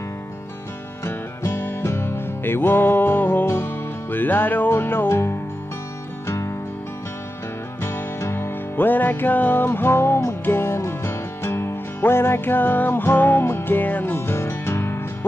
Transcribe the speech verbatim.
Hey, whoa, well, I don't know. When I come home again, when I come home again,